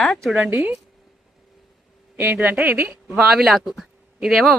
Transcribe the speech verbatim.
చూడండి ఏంటిదంటే ఇది వావిలాకు, ఇదేమో